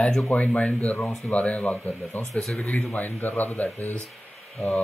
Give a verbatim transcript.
मैं जो coin mine कर रहा हूँ उसके बारे में बात कर लेता हूँ. स्पेसिफिकली जो माइन कर रहा था दैट इज